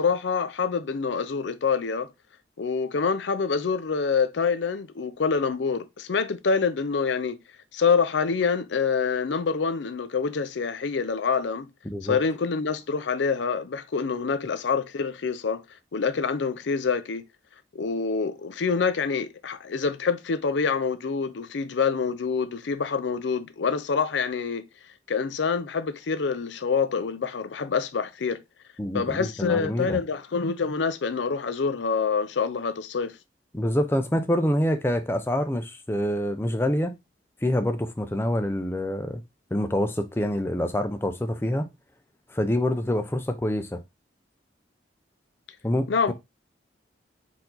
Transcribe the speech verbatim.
صراحة حابب إنه أزور إيطاليا، وكمان حابب أزور آه، تايلاند وكوالالمبور. سمعت بتايلاند إنه يعني صار حاليا نمبر ون إنه كوجهة سياحية للعالم. صايرين بالظبط. كل الناس تروح عليها، بيحكوا إنه هناك الأسعار كثير رخيصة والأكل عندهم كثير زاكي. وفي هناك يعني ح- إذا بتحب في طبيعة موجود، وفي جبال موجود، وفي بحر موجود. وأنا الصراحة يعني كإنسان بحب كثير الشواطئ والبحر، بحب أسبح كثير. جدا فبحس بتبقى جميلة. تايلاند راح تكون وجهة مناسبة إنه أروح أزورها إن شاء الله هذا الصيف. بالظبط، أنا سمعت برضو إن هي ك... كأسعار مش مش غالية. فيها برضو في متناول ال- المتوسط، يعني الأسعار المتوسطة فيها. فدي برضو تبقى فرصة كويسة. وممكن. نعم.